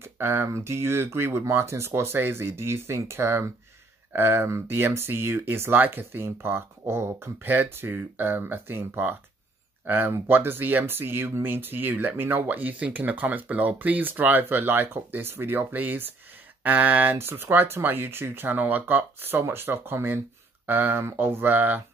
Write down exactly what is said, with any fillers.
um, do you agree with Martin Scorsese? Do you think um, um, the M C U is like a theme park, or compared to um, a theme park? Um, what does the M C U mean to you? Let me know what you think in the comments below. Please drive a like up this video, please. And subscribe to my YouTube channel. I've got so much stuff coming um, over